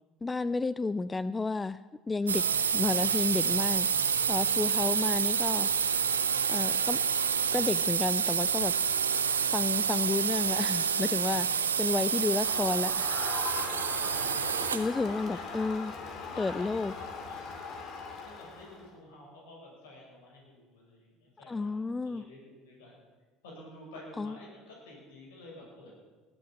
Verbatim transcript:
บ้านไม่ได้ถูกเหมือนกัน เพราะว่ายังเด็ก มาแล้ว ยังเด็กมาก พอ Full House มานี่ก็ เอ่อ ก็ ก็เด็กเหมือนกัน แต่ว่าก็แบบฟัง ฟังรู้เรื่องแล้ว หมายถึงว่าเป็นวัยที่ดูละครแล้ว รู้สึกว่ามันแบบ เออ เปิดโลก อ๋อ อ อ๋อ